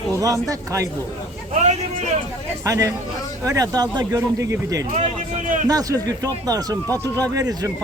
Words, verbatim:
Olan da kayboldu. Hani öyle dalda göründüğü gibi değil. Nasıl bir toplarsın, patuza verirsin,